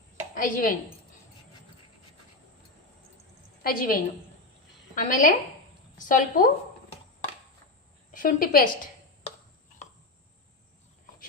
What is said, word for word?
ಅಜ್ವೈನು ಅಜ್ವೈನು ಆಮೇಲೆ ಸ್ವಲ್ಪ ಶುಂಠಿ ಪೇಸ್ಟ್